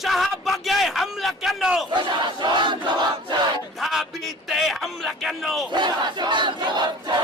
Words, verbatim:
Sa Habagyay, hamlakan no! Helikasyon jawab cek! Cavite, hamlakan no! Helikasyon jawab cek!